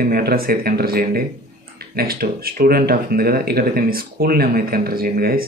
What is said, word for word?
మీ address అయితే enter చేయండి. Next student of ఉంది కదా, ఇక్కడైతే మీ స్కూల్ నేమ్ అయితే ఎంటర్ చేయండి గైస్.